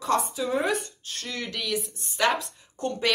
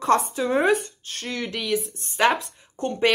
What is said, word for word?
customers through these steps compared